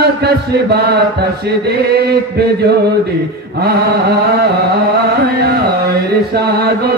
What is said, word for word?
আকাশ বাতাস দেখবে যদি আয় রে সাগর